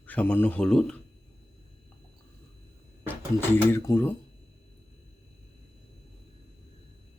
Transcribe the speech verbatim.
সামান্য হলুদ, জিরের গুঁড়ো,